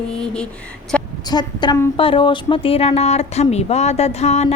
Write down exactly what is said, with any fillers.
ఛత్రం పరోష్మతిరణార్థమివాదధాన